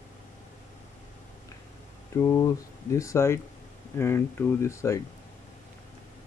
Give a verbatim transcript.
to this side and to this side.